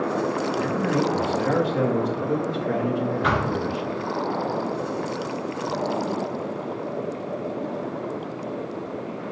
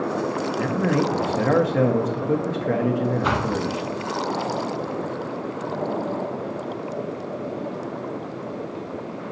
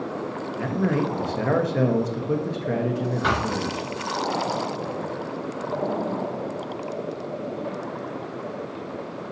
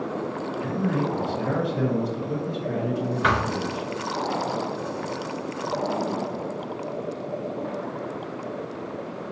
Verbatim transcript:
Every night we set ourselves to put the stratagem into operation.